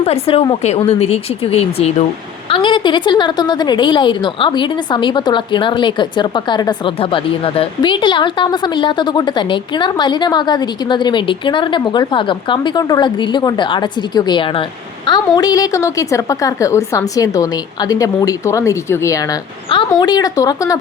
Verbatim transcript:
പരിസരവുമൊക്കെ ഒന്ന് നിരീക്ഷിക്കുകയും ചെയ്തു. അങ്ങനെ തിരച്ചിൽ നടത്തുന്നതിനിടയിലായിരുന്നു ആ വീടിന് സമീപത്തുള്ള കിണറിലേക്ക് ചെറുപ്പക്കാരുടെ ശ്രദ്ധ പതിയുന്നത്. വീട്ടിൽ ആൾതാമസമില്ലാത്തതുകൊണ്ട് തന്നെ കിണർ മലിനമാകാതിരിക്കുന്നതിന് വേണ്ടി കിണറിന്റെ മുകൾ ഭാഗം കമ്പി കൊണ്ടുള്ള ഗ്രില്ല് കൊണ്ട് അടച്ചിരിക്കുകയാണ്. ആ മൂടിയിലേക്ക് നോക്കിയ ചെറുപ്പക്കാർക്ക് ഒരു സംശയം തോന്നി. അതിന്റെ മൂടി തുറന്നിരിക്കുകയാണ്. ആ മൂടിയുടെ തുറക്കുന്ന